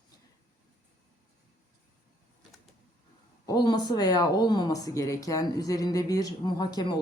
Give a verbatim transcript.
olması veya olmaması gereken, üzerinde bir muhakeme